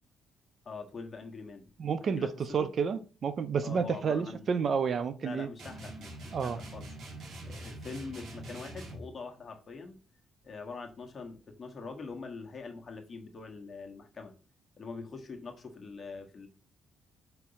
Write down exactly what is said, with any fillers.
اه اتناشر انجري مان. ممكن فاكر باختصار قصته؟ كده، ممكن بس ما اه هو عباره تحرقليش عن، الفيلم قوي يعني، ممكن لا لا ايه. مش هحرق، مش مش هحرق اه. خالص. الفيلم في مكان واحد، في اوضه واحده حرفيا. آه، عباره عن اتناشر اتناشر راجل اللي هم الهيئه المحلفين بتوع ال- المحكمه، اللي هم بيخشوا يتناقشوا في ال في ال